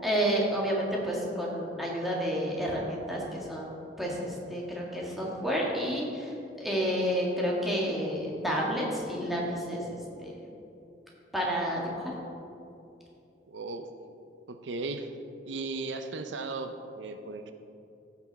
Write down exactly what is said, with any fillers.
Eh, obviamente, pues con ayuda de herramientas que son, pues, este, creo que software y eh, creo que tablets y lápices, este, para dibujar. Oh, ok. ¿Y has pensado, eh, por ejemplo,